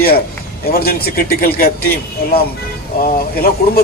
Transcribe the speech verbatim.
emergency critical care team எல்லாம் எல்லாம் குடும்ப